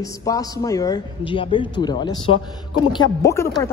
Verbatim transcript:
Espaço maior de abertura. Olha só como que a boca do porta